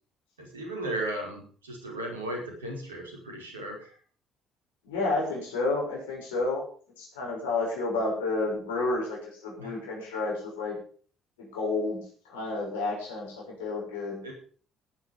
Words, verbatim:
Yes, even their, um just the red and white, the pinstripes are pretty sharp. Yeah, I think so. I think so. It's kind of how I feel about the, the Brewers, like just the blue pinstripes with like the gold kind of accents. I think they look good. It